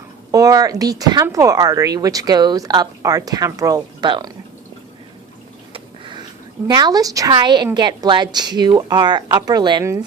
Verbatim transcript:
or the temporal artery, which goes up our temporal bone. Now let's try and get blood to our upper limbs